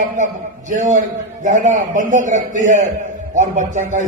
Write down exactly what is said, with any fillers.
अपना जेवर गहना बंधक रखती है और बच्चा का